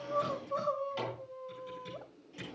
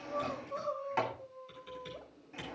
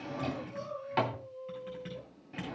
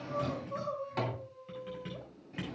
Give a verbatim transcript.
(no speech)